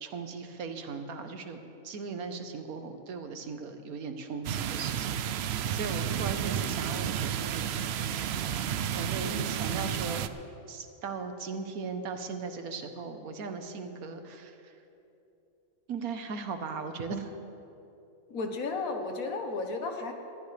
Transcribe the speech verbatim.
冲击非常大，就是经历那件事情过后，对我的性格有一点冲击的事情，所以我突然间想要就是我会想到说，到今天到现在这个时候，我这样的性格应该还好吧？我觉得，我觉得，我觉得，我觉得还